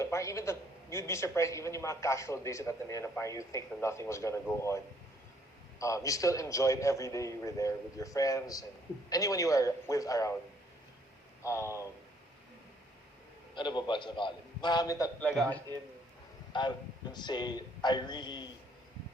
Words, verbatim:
Parang even the, you'd be surprised, even yung mga casual days at Ateneo na parang you think that nothing was gonna go on. Um, you still enjoyed every day you were there with your friends and anyone you were with around. Um, ano ba ba sa college? Marami talaga, as in, I would say, I really